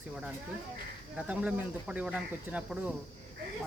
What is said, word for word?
ఇవ్వడానికి గతంలో మేము దుప్పటి ఇవ్వడానికి వచ్చినప్పుడు